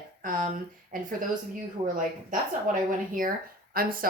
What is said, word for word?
Um, and for those of you who are like, that's not what I want to hear, I'm sorry.